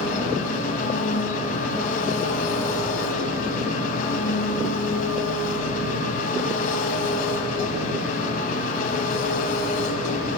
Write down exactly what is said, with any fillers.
(no speech)